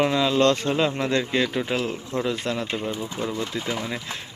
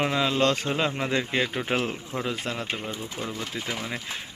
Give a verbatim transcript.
loss হলো আপনাদেরকে total খরচ জানাতে পারবো পরবর্তীতে, মানে